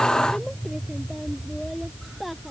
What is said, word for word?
Estamos presentando a los pájaros.